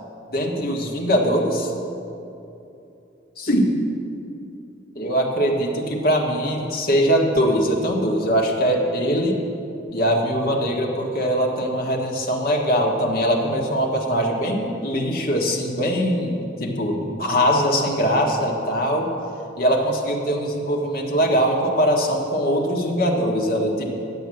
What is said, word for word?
dentre os Vingadores? Sim. Eu acredito que para mim seja dois, eu tenho dois. Eu acho que é ele e a Viúva Negra, porque ela tem uma redenção legal também. Ela começou uma personagem bem lixo, assim, bem, tipo, rasa, sem graça e tal. E ela conseguiu ter um desenvolvimento legal em comparação com outros Vingadores. Ela, tipo,